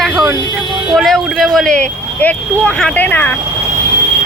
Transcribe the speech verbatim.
এখন কোলে উঠবে বলে একটুও হাঁটে না,